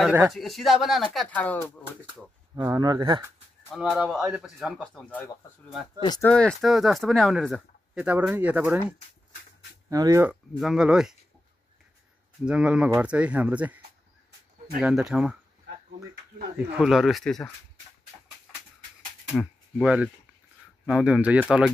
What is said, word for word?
सीधा बना न क्या ठाडो हो त्यस्तो अनुहार देखा अनुहार अब अहिले पछि झन् कस्तो हुन्छ अहिले भर्खर सुरुमा यस्तो यस्तो जस्तो पनि आउने रहेछ यताबाट नि यताबाट नि हाम्रो यो जङ्गल हो है जङ्गलमा घर चाहिँ हाम्रो चाहिँ जाँदा ठाउँमा फुलहरू यस्तै छ बुवाले लाउँदै हुन्छ यो तल